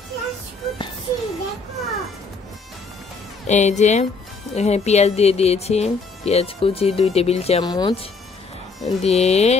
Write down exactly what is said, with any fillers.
এই যে এখানে পেঁয়াজ দিয়ে দিয়েছি, পেঁয়াজ কুচি দুই টেবিল চামচ দিয়ে